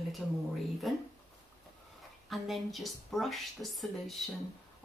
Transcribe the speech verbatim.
a little more even, and then just brush the solution